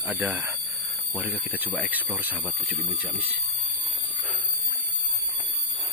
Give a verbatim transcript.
ada warga, kita coba explore sahabat Pucuk Ibun Ciamis.